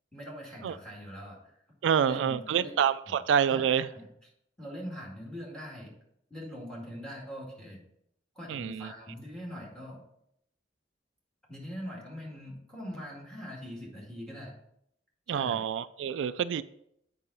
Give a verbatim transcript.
ไม่ต้องไปแข่งกับเออ ใครอยู่แล้วอะ เออ เล่น ๆ ก็เล่นตามพอใจเรใาช่ เลย เราเล่นผ่านเนื้อเรื่องได้ เล่นลงคอนเทนต์ได้ก็โอเค ก็อาอจืจะมีฟาร์มม นิด ๆ หน่อย ๆ ก็ นิด ๆ หน่อย ๆ ก็เมน ก็ประมาณ ห้า นาที สิบ นาทีก็ได้ ใอช๋อ ่ เออ ๆ ก็ดี